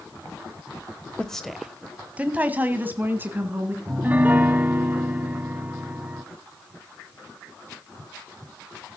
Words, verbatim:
But stay. Didn't I tell you this morning to come home with me?